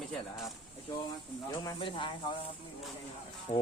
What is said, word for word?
ไม่ใช่เหรอครับไอโจมาผมยกมาไม่ได้ถ่ายให้เขานะครับ